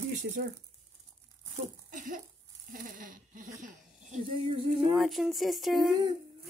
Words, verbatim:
Your scissor. Oh. Is that your scissor? Watching, sister. Yeah.